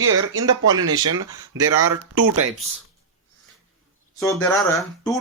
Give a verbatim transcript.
Here in the pollination, there are two types. So there are uh, two